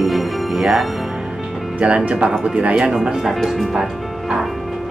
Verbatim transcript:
Ya, Jalan Cempaka Putih Raya nomor seratus empat A.